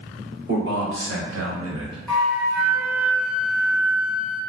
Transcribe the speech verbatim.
Or Bob sat down in it.